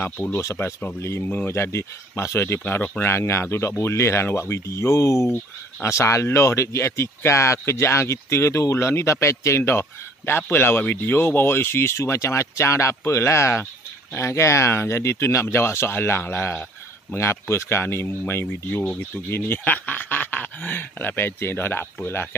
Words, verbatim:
lima puluh sampai sembilan puluh lima. Jadi masa dia pengaruh penerangan tu tak boleh lah buat video. Ha, salah di etika kerjaan kita tu lah ni dah peceng dah. Tak apalah buat video, bawa isu-isu macam-macam, tak apalah. Ha, kan? Jadi tu nak menjawab soalan lah. Mengapa sekarang ni main video gitu gini. Alah peceng dah, tak apalah.